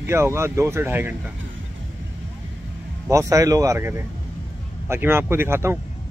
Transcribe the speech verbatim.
क्या होगा दो से ढाई घंटा। बहुत सारे लोग आ रखे थे। बाकी मैं आपको दिखाता हूँ।